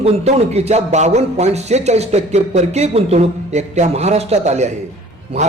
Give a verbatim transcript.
गुंतवणुकीच्या बावन्न पॉईंट शेहेचाळीस टक्के परकीय गुंतवणूक एकट्या महाराष्ट्रात आली आहे.